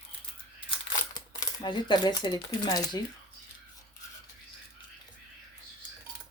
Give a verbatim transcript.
Magie ta belle, c'est les plus magiques.